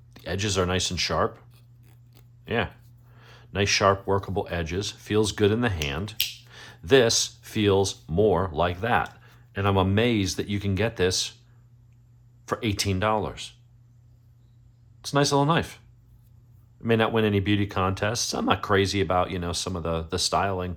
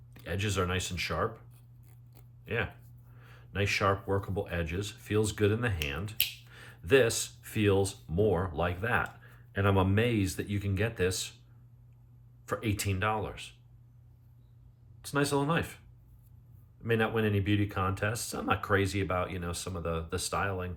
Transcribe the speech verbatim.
The edges are nice and sharp. Yeah, nice, sharp, workable edges. Feels good in the hand. This feels more like that. And I'm amazed that you can get this for eighteen dollars. It's a nice little knife. It may not win any beauty contests. I'm not crazy about, you know, some of the, the styling.